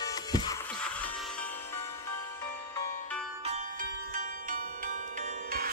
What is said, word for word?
(no speech)